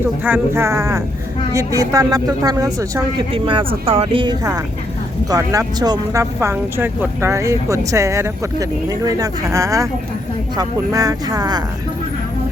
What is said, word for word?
ทุกท่านค่ะยินดีต้อนรับทุกท่านเข้าสู่ช่องกิติมาสตอรี่ค่ะก่อนรับชมรับฟังช่วยกดไลค์กดแชร์และกดกระดิ่งให้ด้วยนะคะขอบคุณมากค่ะ